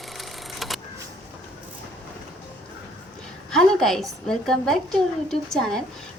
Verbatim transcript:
Hello guys, welcome back to YouTube channel.